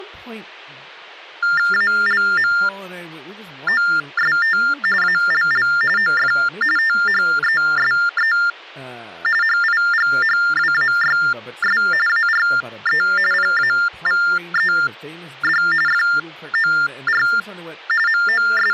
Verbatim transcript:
point, Jay and Paul and I, we're just walking, and Evil John starts in this bender about, maybe people know the song uh, that Evil John's talking about, but something about, about a bear and a park ranger and a famous Disney little cartoon, and, and some song that went, da da da